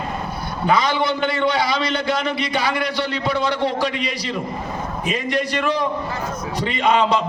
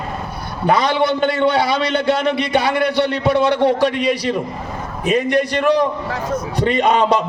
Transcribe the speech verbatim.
నాలుగు వందల ఇరవై హామీలకు గాను ఈ కాంగ్రెస్ వాళ్ళు ఇప్పటి వరకు ఒక్కటి చేసిరు. ఏం చేసిరు? ఫ్రీ